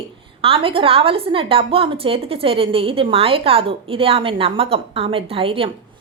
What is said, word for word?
ఆమెకు రావలసిన డబ్బు ఆమె చేతికి చేరింది. ఇది మాయ కాదు, ఇది ఆమె నమ్మకం, ఆమె ధైర్యం.